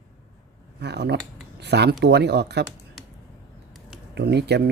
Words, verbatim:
เอาน็อตสามตัวนี้ออกครับตัวนี้จะมี